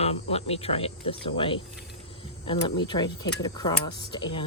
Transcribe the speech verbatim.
Um, let me try it this way, and let me try to take it across and